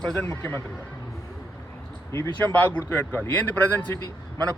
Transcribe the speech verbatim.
Present ముఖ్యమంత్రి గారు ఈ విషయం బాగా గుర్తుపెట్టుకోవాలి. ఏంది ప్రజెంట్ సిటీ? మన